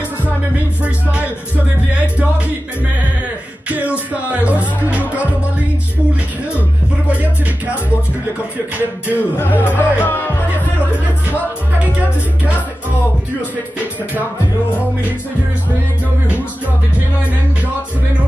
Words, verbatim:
Så sammen med min freestyle, så det bliver ikke doggy, men med kill-style. Undskyld, nu gør du mig lige en smule ked, for du går hjem til din kæreste. Undskyld, jeg kom til at klemme død. Hey, men jeg finder det lidt småt. Jeg gik hjem til sin kæreste. Åh, oh, dyr slet ikke så kamp. Jo, homie, helt seriøst, det er ikke noget vi husker. Vi kender hinanden godt, så det er